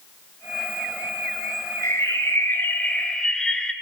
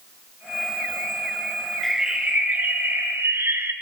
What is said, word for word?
(no speech)